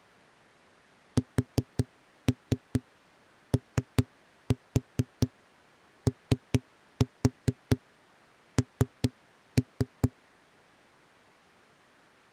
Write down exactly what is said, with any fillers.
(no speech)